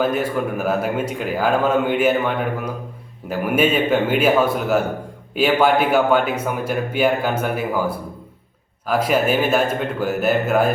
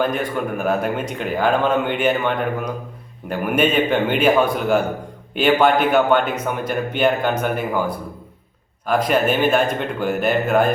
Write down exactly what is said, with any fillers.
పని చేసుకుంటున్నారు. అంతకుమించి ఇక్కడ ఆడ మనం మీడియాని మాట్లాడుకుందాం. ఇంతకు ముందే చెప్పాం, మీడియా హౌస్లు కాదు, ఏ పార్టీకి ఆ పార్టీకి సంబంధించిన పిఆర్ కన్సల్టింగ్ హౌస్లు. సాక్షి అదేమీ దాచిపెట్టుకోలేదు, డైరెక్ట్గా రాజ